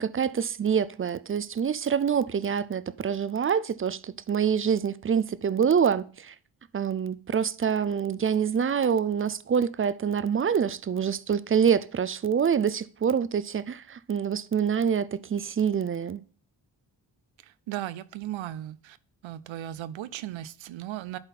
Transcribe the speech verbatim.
какая-то светлая. То есть мне все равно приятно это проживать, и то, что это в моей жизни в принципе было. Ам, просто, м, я не знаю, насколько это нормально, что уже столько лет прошло, и до сих пор вот эти, м, воспоминания такие сильные. Да, я понимаю, э, твою озабоченность, но,